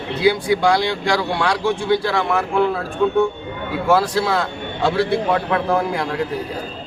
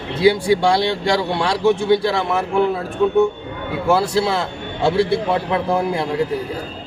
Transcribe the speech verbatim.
GMC Balayya గారు ఒక మార్గం చూపించారు. ఆ మార్గంలో నడుచుకుంటూ ఈ కోనసీమ అభివృద్ధికి పాటుపడతామని మీ అందరికీ తెలియజేస్తాం.